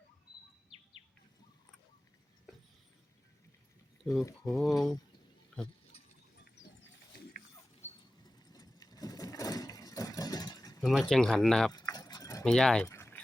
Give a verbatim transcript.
ดูโค้งครับมันมาจังหันนะครับไม่ย่าย